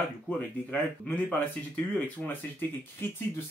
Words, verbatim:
Du coup, avec des grèves menées par la C G T U, avec souvent la C G T qui est critique de